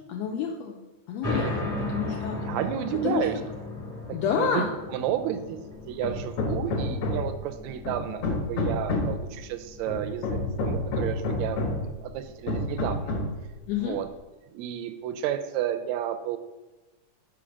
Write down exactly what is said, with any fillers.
Она уехала? Она уехала, потому что... Я не удивляюсь. Да? Много здесь, где я живу, и мне вот просто недавно, как бы я учу сейчас язык, в который я живу, я относительно здесь недавно. Mm-hmm. Вот. И получается, я был